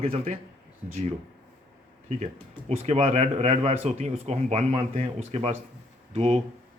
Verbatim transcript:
आगे चलते हैं जीरो, ठीक है। उसके बाद रेड रेड वायर से होती हैं, उसको हम वन मानते हैं। उसके बाद दो